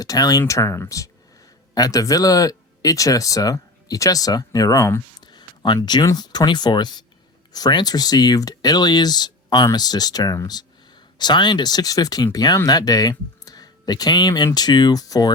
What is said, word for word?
Italian terms. At the Villa Icesa, Icesa near Rome, on June twenty-fourth, France received Italy's armistice terms. Signed at six fifteen p.m. that day, they came into force